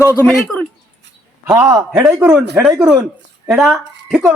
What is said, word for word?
তো তুমি হ্যাঁ হেডাই করুন হেডাই করুন এটা ঠিক